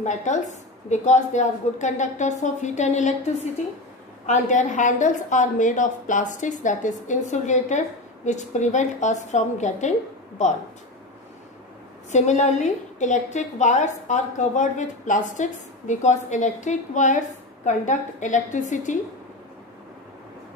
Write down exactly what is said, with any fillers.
metals because they are good conductors of heat and electricity, and their handles are made of plastics, that is insulated, which prevent us from getting burnt. Similarly, electric wires are covered with plastics because electric wires conduct electricity